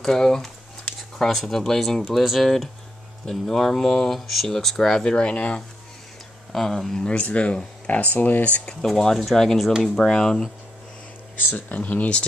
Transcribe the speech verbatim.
Go cross with the Blazing Blizzard, the normal. She looks gravid right now. Um, there's the Basilisk. The Water Dragon's really brown, so, and he needs to